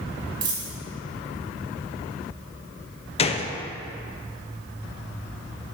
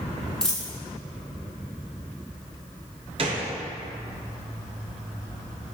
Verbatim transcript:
(no speech)